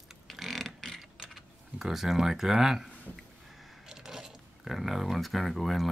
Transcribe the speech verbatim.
It goes in like that. Got another one's going to go in like